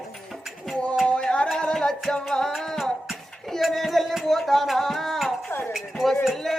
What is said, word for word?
ఓ యారాల లచ్చమ్మ ఇక నేను వెళ్ళిపోతానా ఓ చెల్లె